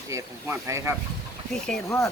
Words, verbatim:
เศษฮอดไทยครับพี่เศษฮอด